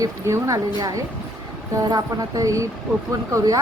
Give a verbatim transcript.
Gift घेऊन आलेले आहे. तर आपण आता ही ओपन करूया.